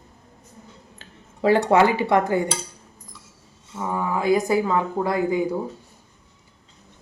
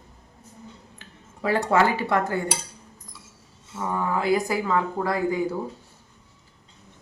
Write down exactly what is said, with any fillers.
ಒಳ್ಳೆ ಕ್ವಾಲಿಟಿ ಪಾತ್ರೆ ಇದೆ. ಐ ಎಸ್ ಐ ಮಾರ್ಕ್ ಕೂಡ ಇದೆ ಇದು.